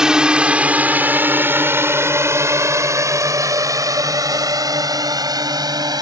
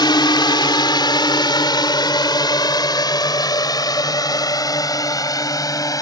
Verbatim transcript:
(no speech)